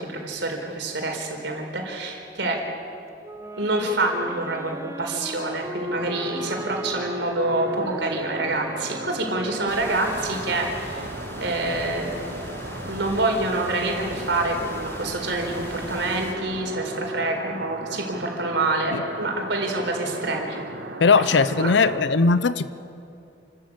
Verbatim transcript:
professori e professoresse ovviamente, che non fanno il loro lavoro con passione, quindi magari si approcciano in modo poco carino ai ragazzi, così come ci sono ragazzi che eh, non vogliono avere niente a che fare con questo genere di comportamenti, se ne strafregano, si comportano male, ma quelli sono casi estremi. Però, cioè, secondo me, ma infatti